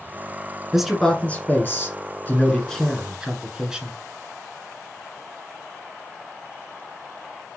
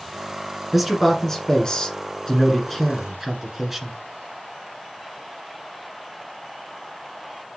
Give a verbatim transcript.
Mister Botton's face denoted care and complication.